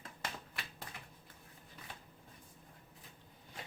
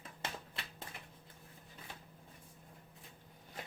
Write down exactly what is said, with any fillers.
(no speech)